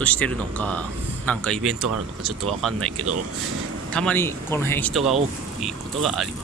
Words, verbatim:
してるのか、なんかイベントがあるのかちょっとわかんないけど、たまにこの辺人が多いことがあります。